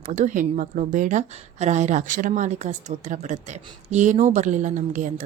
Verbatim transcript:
ಹೆಣ್ಮಕ್ಳು ಬೇಡ, ರಾಯರ ಅಕ್ಷರಮಾಲಿಕಾ ಸ್ತೋತ್ರ ಬರುತ್ತೆ. ಏನೂ ಬರಲಿಲ್ಲ ನಮಗೆ ಅಂತ